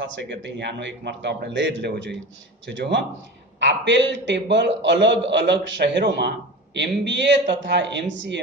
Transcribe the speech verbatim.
થશે કે તે આનો એક માર્ક તો આપણે લઈ જ લેવો જોઈએ. જોજો હા, આપેલ ટેબલ અલગ અલગ શહેરોમાં એમબીએ તથા એમસીએ